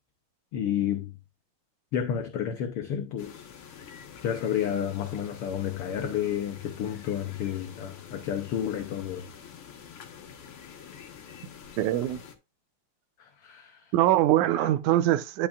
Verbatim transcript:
Y ya con la experiencia que sé, pues ya sabría más o menos a dónde caerle, en qué punto, en qué, a, a qué altura y todo eso. Sí. No, bueno, entonces